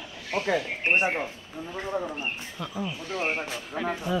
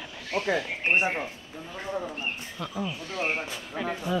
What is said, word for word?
ওকে তুমি থাকো, জন্য কথা করো না। হ্যাঁ হ্যাঁ বুঝতে পারো, থাকো।